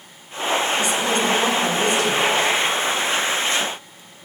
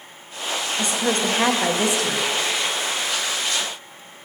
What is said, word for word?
I suppose I have by this time.